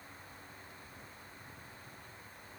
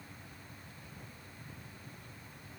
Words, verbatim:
(no speech)